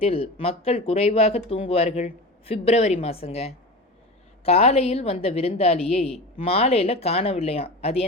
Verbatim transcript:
மாதத்தில் மக்கள் குறைவாக தூங்குவார்கள்? பிப்ரவரி மாதங்க. காலையில் வந்த விருந்தாளியை மாலையில் காணவில்லையாம். அது